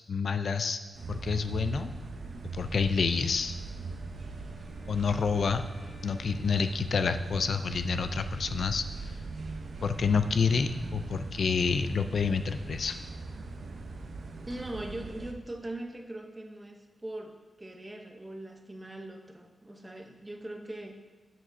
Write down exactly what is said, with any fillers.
malas porque es bueno o porque hay leyes. O no roba, no, no le quita las cosas o el dinero a otras personas porque no quiere o porque lo puede meter preso. No, yo, yo totalmente creo que no es por querer o lastimar al otro. O sea, yo creo que